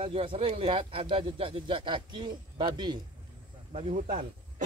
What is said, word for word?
Saya juga sering lihat ada jejak-jejak kaki babi, babi hutan.